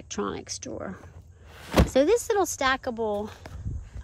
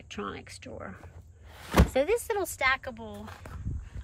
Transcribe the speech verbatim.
electronics drawer. So this little stackable